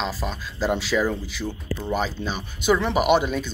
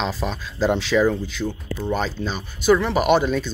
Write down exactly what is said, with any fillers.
alpha that I'm sharing with you right now. So remember, all the link is